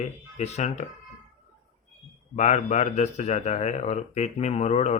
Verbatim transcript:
patient बार बार दस्त ज़्यादा है और पेट में मरोड़ और